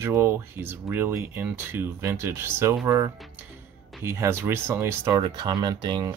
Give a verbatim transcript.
He's really into vintage silver. He has recently started commenting